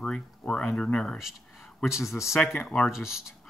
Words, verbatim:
or undernourished, which is the second largest